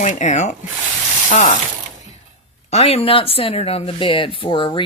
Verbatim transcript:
point out, ah, I am not centered on the bed for a reason.